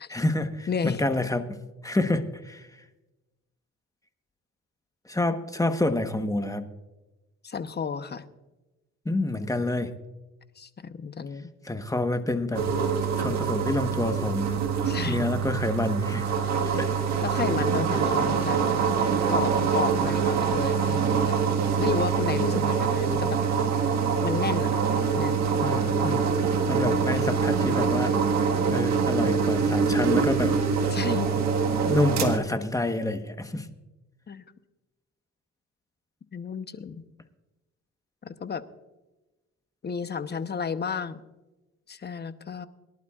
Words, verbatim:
เหนื่ เหอย มือนกันเลยครับ ชอบชอบส่วนไหนของหมูเหรอครับสันคอค่ะอืมเหมือนกันเลยใช่เหมือนกันสันคอมันเป็นแบบส่วนผสมที่ลงตัวของเนื้อแล้วก็ไขมัน แล้วไขมันเราทำออกมาจากกรอบกรอบไหมเลยไม่รู้ว่าคนไหนรู้สึกยังไงมันจะแบบมันแน่นอะแน่นอืมอืมมันแบบในสัมผัสที่แบบว่าเอออร่อยกว่าสามชั้นแล้วก็แบบใช่นุ่มกว่าสันในอะไรอย่างเงี้ย ใช่ค่ะมันนุ่มจริงแล้วก็แบบมีสามชั้นสไลด์บ้างใช่แล้วก็